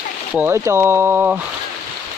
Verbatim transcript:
của cho